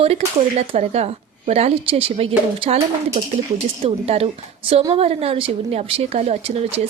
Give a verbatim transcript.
కోరిక కోరిన త్వరగా వరాలిచ్చే శివయ్యను చాలామంది భక్తులు పూజిస్తూ ఉంటారు. సోమవారం నాడు శివుని అభిషేకాలు అర్చనలు చేసి